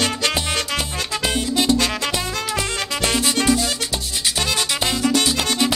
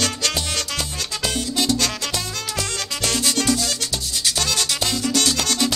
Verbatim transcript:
(no speech)